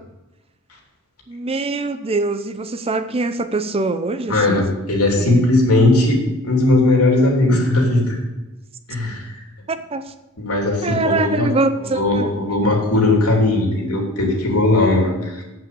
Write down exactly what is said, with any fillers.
Meu Deus, e você sabe quem é essa pessoa hoje, assim? Mano, ele é simplesmente um dos meus melhores amigos da vida. Mas assim, rolou uma, Caralho, você- rolou, rolou uma cura no caminho, entendeu? Teve que rolar uma.